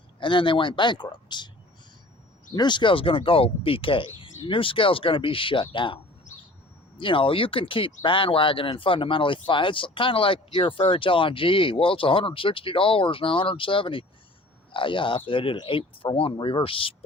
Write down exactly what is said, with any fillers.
and then they went bankrupt. NuScale is going to go B K. NuScale is going to be shut down. You know, you can keep bandwagoning fundamentally fine. It's kind of like your fairy tale on G E. Well, it's one hundred sixty dollars now, one hundred seventy dollars. Uh, yeah, after they did an eight for one reverse